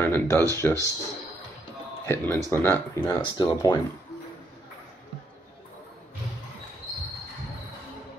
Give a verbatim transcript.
opponent does just hit them into the net, you know, that's still a point.